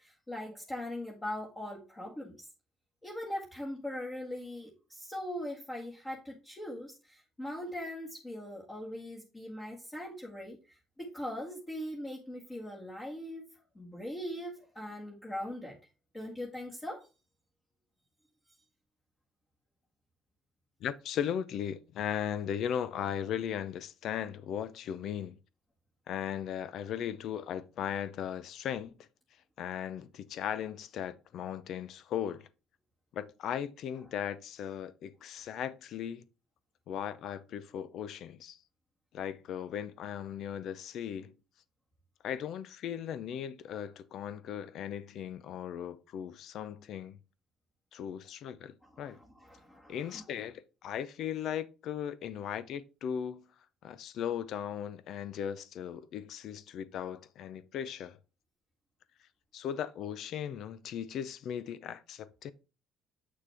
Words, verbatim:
like standing above all problems. Even if temporarily, so if I had to choose, mountains will always be my sanctuary because they make me feel alive, brave, and grounded. Don't you think so? Absolutely. And uh, you know, I really understand what you mean. And uh, I really do admire the strength and the challenge that mountains hold. But I think that's uh, exactly why I prefer oceans. Like uh, when I am near the sea, I don't feel the need uh, to conquer anything or uh, prove something through struggle, right? Instead, I feel like uh, invited to uh, slow down and just uh, exist without any pressure. So the ocean uh, teaches me the acceptance